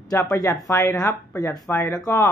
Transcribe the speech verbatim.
จะประหยัดไฟนะครับประหยัดไฟแล้วก็